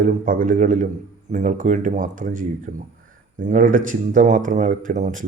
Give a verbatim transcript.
പകലുകളിലും നിങ്ങൾക്ക് വേണ്ടി മാത്രം ജീവിക്കുന്നു. നിങ്ങളുടെ ചിന്ത മാത്രമേ ആ വ്യക്തിയുടെ മനസ്സിൽ